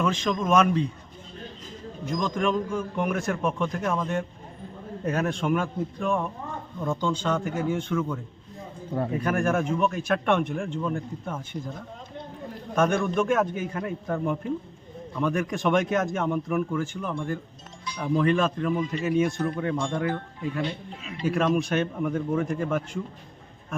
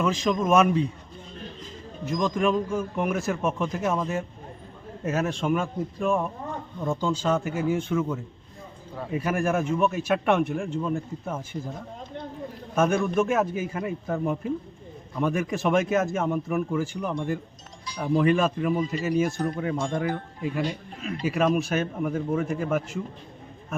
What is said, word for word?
Harishchandrapur one B যুব তৃণমূল কংগ্রেসের পক্ষ থেকে আমাদের এখানে সোমনাথ মিত্র, রতন শাহ থেকে নিয়ে শুরু করে এখানে যারা যুবক, এই চারটা অঞ্চলের যুব নেতৃত্ব আছে যারা, তাদের উদ্যোগে আজকে এখানে ইফতার মাহফিল আমাদেরকে সবাইকে আজকে আমন্ত্রণ করেছিল। আমাদের মহিলা তৃণমূল থেকে নিয়ে শুরু করে মাদারের এখানে ইকরামুল সাহেব, আমাদের বড়ি থেকে বাচ্চু,